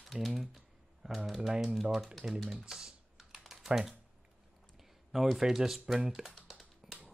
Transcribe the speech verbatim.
in uh, line dot elements. Fine. Now if I just print